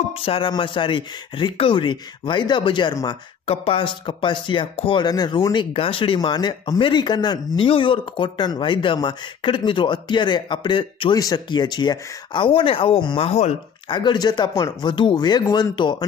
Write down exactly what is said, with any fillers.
ખૂબ સારામાં સારી રિકવરી વાયદા બજારમાં કપાસ, કપાસિયા, ખોળ અને રૂની ગાંસડીમાં અને અમેરિકાના ન્યૂયોર્ક કોટન વાયદામાં ખેડૂત મિત્રો અત્યારે આપણે જોઈ શકીએ છીએ. આવો ને આવો માહોલ આગળ જતાં પણ વધુ વેગવંતો